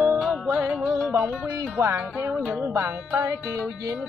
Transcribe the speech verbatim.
Quê hương bồng quy hoàng theo những bàn tay kiều diễm